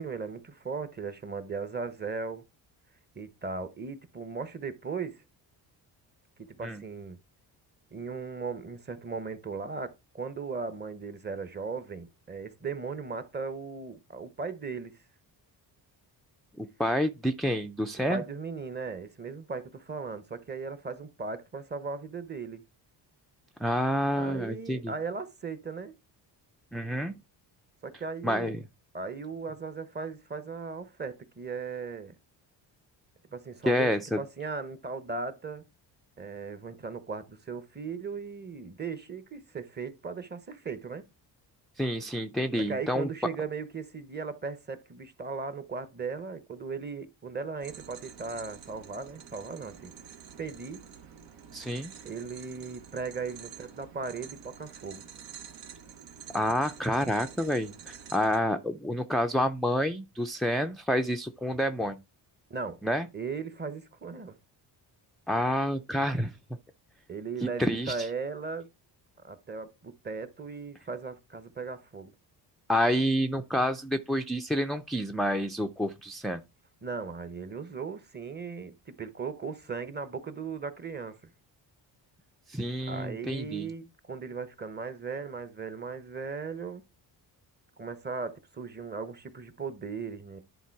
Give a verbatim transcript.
ele é muito forte, ele é chamado de Azazel e tal. E, tipo, mostra depois que, tipo Hum. assim, em um, mo- em um certo momento lá, quando a mãe deles era jovem, é, esse demônio mata o, o pai deles. O pai de quem? Do O pai Sam? dos meninos, é, esse mesmo pai que eu tô falando. Só que aí ela faz um pacto pra salvar a vida dele. Ah, Aí, entendi. aí ela aceita, né? Uhum. Só que aí, Mas aí o Azazel faz, faz a oferta, que é, tipo assim, que só é deixa, tipo essa? assim, ah, em tal data, é, vou entrar no quarto do seu filho e deixe que ser feito pra deixar ser feito, né? Sim, sim, Só que entendi. aí Então, quando chega pa- meio que esse dia, ela percebe que o bicho tá lá no quarto dela, e quando ele, quando ela entra pra tentar salvar, né? Salvar não, assim, pedir, sim. ele prega ele no teto da parede e toca fogo. Ah, caraca, velho. Ah, no caso, a mãe do Sam faz isso com o demônio, Não, né? ele faz isso com ela. Ah, cara, Ele que levita triste. ela até o teto e faz a casa pegar fogo. Aí, no caso, depois disso, ele não quis mais o corpo do Sam. Não, aí ele usou sim, e, tipo, ele colocou o sangue na boca do, da criança. Sim, entendi. Aí, quando ele vai ficando mais velho, mais velho, mais velho, começa a, tipo, surgir um- alguns tipos de poderes, né?